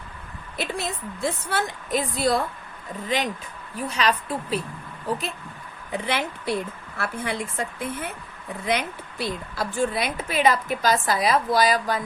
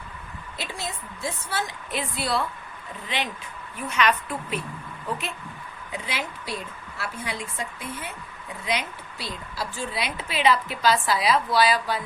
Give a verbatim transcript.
It means this one is your rent, you have to pay. Okay, rent paid आप यहाँ लिख सकते हैं, rent paid. अब जो rent paid आपके पास आया वो आया वन